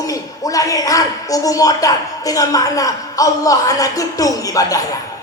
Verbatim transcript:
Umi, ulangin han, ubu modat dengan makna Allah ana gedung ibadahnya.